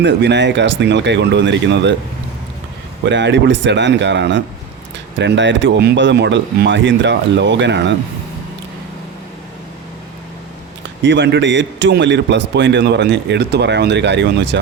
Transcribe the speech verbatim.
ഇന്ന് വിനായക കാർസ് നിങ്ങൾക്കായി കൊണ്ടുവന്നിരിക്കുന്നത് ഒരു അടിപൊളി സെഡാൻ കാറാണ്. രണ്ടായിരത്തി ഒമ്പത് മോഡൽ മഹീന്ദ്ര ലോഗനാണ്. ഈ വണ്ടിയുടെ ഏറ്റവും വലിയൊരു പ്ലസ് പോയിൻ്റ് എന്ന് പറഞ്ഞ് എടുത്തു പറയാവുന്നൊരു കാര്യമെന്ന് വെച്ചാൽ